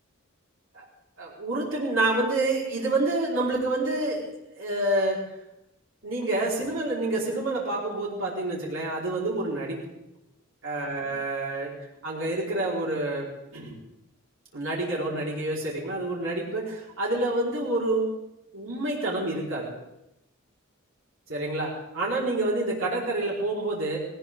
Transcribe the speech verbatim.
அ ஒரு துணி நான் வந்து இது வந்து நம்மளுக்கு வந்து அ நீங்க சினிமால நீங்க சினிமால பார்க்கும்போது பார்த்தீங்கன்னு வச்சுக்கங்களேன், அது வந்து ஒரு நடிப்பு. அ அங்க இருக்கிற ஒரு நடிகரோ, நடிகையோ சரிங்களா, அது ஒரு நடிப்பு. அதுல வந்து ஒரு உண்மைத்தனம் இருக்காது. சரிங்களா? ஆனா நீங்க வந்து இந்த கடற்கரையில போம்போது